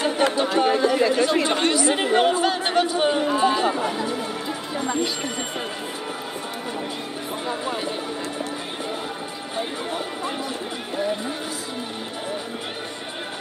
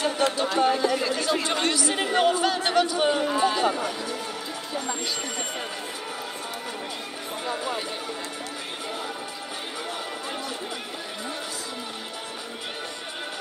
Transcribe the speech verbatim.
C'est le numéro vingt de votre programme.